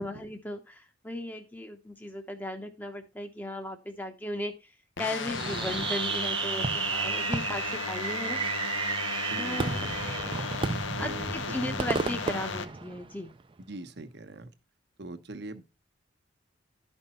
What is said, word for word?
हमारी तो वही है कि उन चीज़ों का ध्यान रखना पड़ता है कि हाँ, वापस जाके उन्हें कैलोरीज़ भी बर्न करनी है तो हाँ, उसी हिसाब से खाइए, है ना? तो अंत की चीज़ें तो वैसे ही खराब होती हैं। जी। जी, सही कह रहे हैं आप। तो चलिए